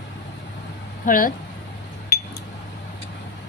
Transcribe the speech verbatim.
हळद,